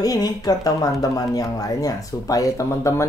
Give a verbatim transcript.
ini ke teman-teman yang lainnya supaya teman-teman